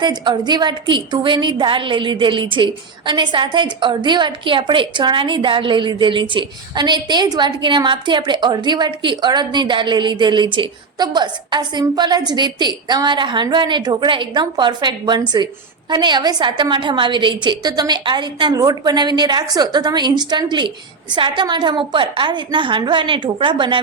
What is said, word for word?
જ અડધી વાટકી તુવેરની દાળ લઈ લીધેલી છે અને સાથે જ અડધી વાટકી આપણે ચણાની દાળ લઈ લીધેલી છે અને તે જ વાટકીના માપથી આપણે અડધી વાટકી અડદની દાળ લઈ લીધેલી છે। તો બસ આ સિમ્પલ જ રીતથી તમારા હાંડવા અને ઢોકળા એકદમ પરફેક્ટ બનશે। અને હવે સાતમ આઠમ આવી રહી છે તો તમે આ રીતના લોટ બનાવીને રાખશો તો તમે ઇન્સ્ટન્ટલી સાતમ આઠમ ઉપર આ રીતના હાંડવા અને ઢોકળા બનાવી